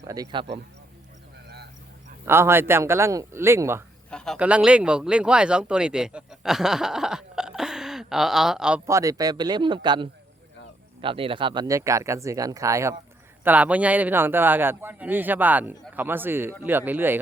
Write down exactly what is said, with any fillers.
สวัสดีครับผมเอาหอยแต้มกำลังเล่งบ่กำลังเล่งบ่เล่งควายสองตัวนี่ติ เอาเอาเอาพ่อได้ไปไปเล่มน้ำกันครับนี่แหละครับบรรยากาศการซื้อการขายครับตลาดบ่ใหญ่เลยพี่น้องแต่ว่าก็มีชาวบ้านเขามาซื้อเลือกเรื่อยๆ